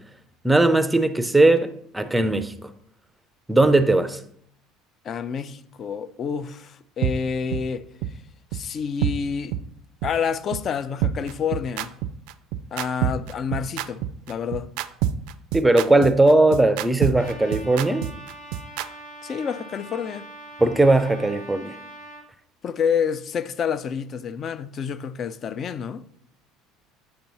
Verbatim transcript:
Nada más tiene que ser acá en México. ¿Dónde te vas? A México, uff. Eh, si a las costas, Baja California, a- al marcito, la verdad. Sí, pero ¿cuál de todas? ¿Dices Baja California? Sí, Baja California. ¿Por qué Baja California? Porque sé que está a las orillitas del mar, entonces yo creo que debe estar bien, ¿no?